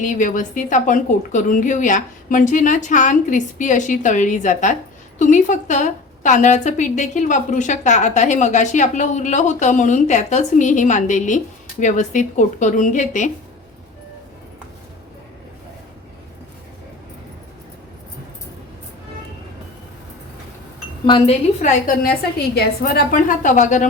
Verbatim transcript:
व्यवस्थित आपण कोट करून घेऊया, म्हणजे ना छान क्रिस्पी अशी तळली जातात। तुम्ही फक्त तांदळाचं पीठ देखील वापरू शकता। आता हे मगाशी आपलं उरलं होतं म्हणून त्यातच मी ही मांदेली व्यवस्थित कोट करून घेते। मांदेली फ्राय करण्यासाठी गॅसवर आपण हा तवा गरम